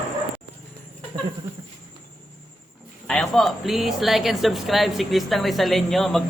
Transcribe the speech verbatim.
Ayan po, please like and subscribe si Cristang Rizaleño. Mag